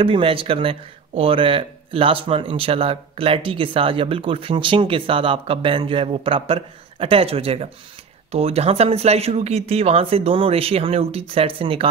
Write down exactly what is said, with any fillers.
भी मैच करना है। और लास्ट वन इंशाल्लाह क्लैरिटी के साथ या बिल्कुल फिनिशिंग के साथ आपका बैन जो है वो प्रॉपर अटैच हो जाएगा। तो जहाँ से हमने सिलाई शुरू की थी वहाँ से दोनों रेशे हमने उल्टी साइड से निकाल